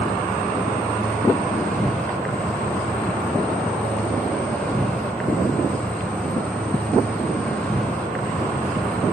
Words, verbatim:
(no speech)